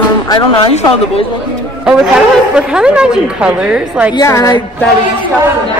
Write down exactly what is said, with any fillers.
Um, I don't know. I just saw the boys walking in. Oh, we're kind of like, we're kind of matching colors, like. Yeah, so and I that is.